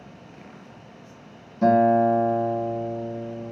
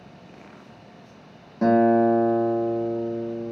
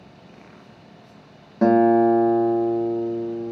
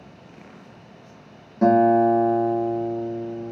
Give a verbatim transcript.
(no speech)